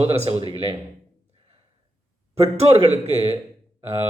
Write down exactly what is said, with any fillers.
சகோதர சகோதரிகளே, பெற்றோர்களுக்கு